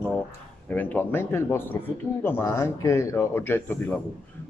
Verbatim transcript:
eventualmente il vostro futuro, ma anche oggetto di lavoro.